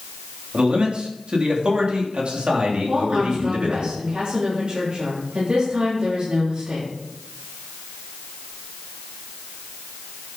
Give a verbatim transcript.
The limits to the authority of society Paul over Armstrong the individual. Press in Casanova Churchyard, and this time there is no mistake.